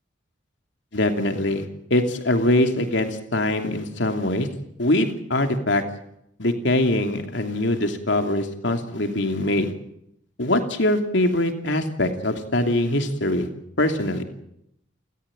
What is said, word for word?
Definitely. It's a race against time in some ways. With artifacts decaying and new discoveries constantly being made. What's your favorite aspect of studying history personally?